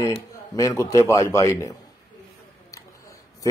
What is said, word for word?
Main कुत्ते भाजपाई ने।